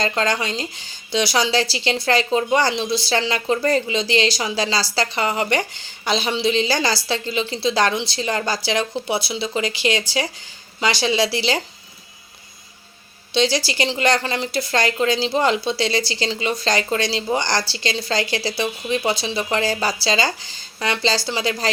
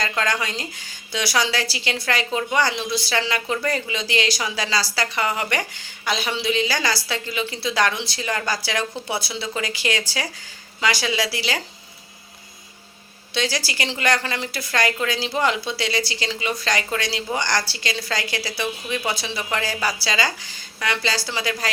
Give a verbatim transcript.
Share করা হয়নি। তো সন্ধ্যায় চিকেন ফ্রাই করব আর নুডলস রান্না করব, এগুলো দিয়ে এই সন্ধ্যার নাস্তা খাওয়া হবে। আলহামদুলিল্লাহ নাস্তাগুলো কিন্তু দারুণ ছিল আর বাচ্চারাও খুব পছন্দ করে খেয়েছে মাশাআল্লাহ দিলে। তো এই যে চিকেনগুলো এখন আমি একটু ফ্রাই করে নিব, অল্প তেলে চিকেনগুলো ফ্রাই করে নিব। আর চিকেন ফ্রাই খেতে তো খুবই পছন্দ করে বাচ্চারা, প্লাস তোমাদের ভাই